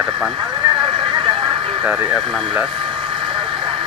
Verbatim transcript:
depan dari F enam belas.